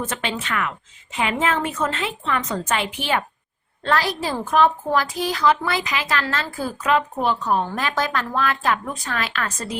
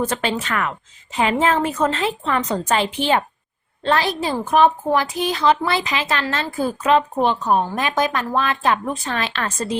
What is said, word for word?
จะเป็นข่าวแถมยังมีคนให้ความสนใจเพียบและอีกหนึ่งครอบครัวที่ฮอตไม่แพ้กันนั่นคือครอบครัวของแม่เป้ยปานวาดกับลูกชายอัศดี